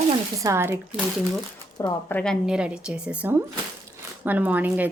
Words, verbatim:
మనకి sorry pleating ప్రాపర్గా అన్నీ రెడీ చేసేసాం. మనం మార్నింగ్ అయితే